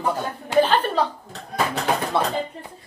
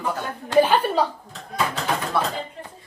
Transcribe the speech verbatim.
البطلة في الحفل ما في الحفل ما